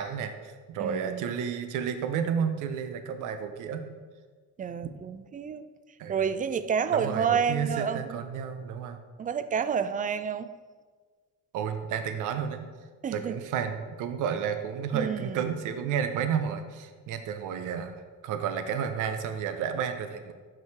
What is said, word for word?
Thắng nè, rồi uh, Ừm. Chun-Li, Chun-Li có biết đúng không? Chun-Li là có bài Vô Kĩa. Dạ, cuốn khiếu. Ừ. Rồi cái gì cá Đúng hồi rồi, một kia hoang nữa, sẽ là ông, con nhau, đúng không? ông có thích cá hồi hoang không? Ôi, đang tính nói luôn đấy. Tôi cũng fan, cũng gọi là cũng hơi cứng cứng Ừm. xíu, cũng nghe được mấy năm rồi. Nghe từ hồi, uh, hồi còn là cái hồi hoang, xong giờ rã band rồi thành